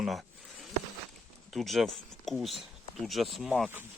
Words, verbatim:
Тут же вкус, тут же смак,